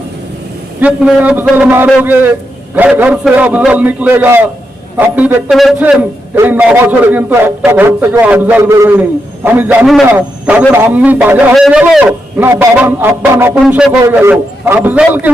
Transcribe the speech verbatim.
कितने अफजल मारोगे, घर घर से अफजल निकलेगा। আপনি দেখতে পাচ্ছেন এই ন বছরে কিন্তু একটা ঘর থেকেও আফজাল বেরোয়নি। আমি জানি না তাদের আম্মি বাজা হয়ে গেল না বাবা আব্বা নপুংসক হয়ে গেল, আফজাল